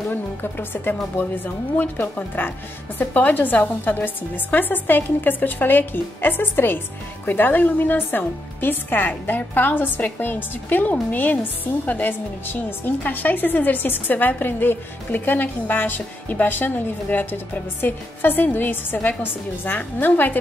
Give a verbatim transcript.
nunca para você ter uma boa visão, muito pelo contrário. Você pode usar o computador sim, mas com essas técnicas que eu te falei aqui, essas três, cuidar da iluminação, piscar, dar pausas frequentes de pelo menos cinco a dez minutinhos, encaixar esses exercícios que você vai aprender clicando aqui embaixo e baixando o livro gratuito para você, fazendo isso você vai conseguir usar, não vai ter